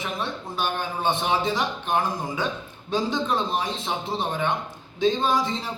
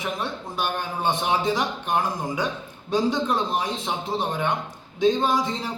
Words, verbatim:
ദോഷങ്ങൾ ഉണ്ടാകാനുള്ള സാധ്യത കാണുന്നുണ്ട്. ബന്ധുക്കളുമായി ശത്രുത വരാം. ദൈവാധീനം